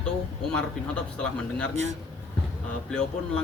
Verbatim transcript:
Umar bin Khattab setelah mendengarnya, beliau pun